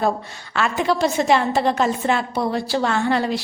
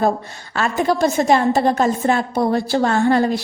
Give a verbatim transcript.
ఆర్థిక పరిస్థితి అంతగా కలిసి రాకపోవచ్చు. వాహనాల విషయం